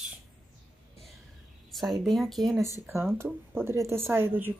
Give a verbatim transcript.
Saí bem aqui nesse canto, poderia ter saído de